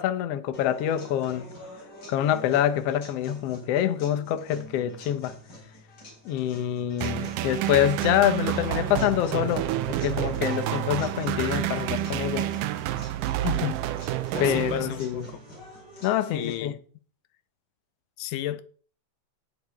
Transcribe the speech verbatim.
pasando en cooperativo con, con una pelada que fue la que me dijo como que hey, juguemos Cuphead, que chimba. Y, y después ya me lo terminé pasando solo, porque como que los tiempos no coincidían para jugar con ella. Pero sí, sí. Un poco. No, sí, y... sí, sí. Sí, yo